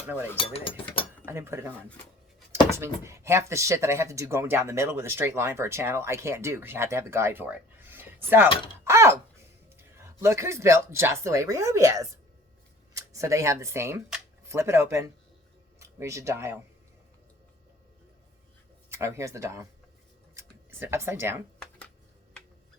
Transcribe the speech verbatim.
don't know what I did with it. I didn't put it on. Which means half the shit that I have to do going down the middle with a straight line for a channel, I can't do because you have to have the guide for it. So, oh, look who's built just the way Ryobi is. So they have the same. Flip it open. Where's your dial? Oh, here's the dial. Is it upside down?